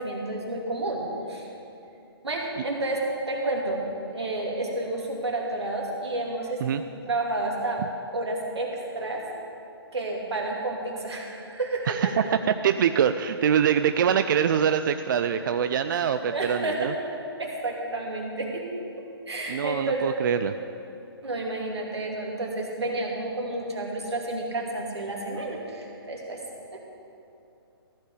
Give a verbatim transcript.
es muy común. Bueno, entonces te cuento, eh, estuvimos súper atorados y hemos es- Ujú. trabajado hasta horas extras que pagan con pizza. Típico. Tipo, ¿De, de qué van a querer sus horas extra? ¿De hawaiana o pepperoni, no? Exactamente. No, no puedo Entonces, creerlo. no, imagínate eso. Entonces venía como con mucha frustración y cansancio en la semana. Después,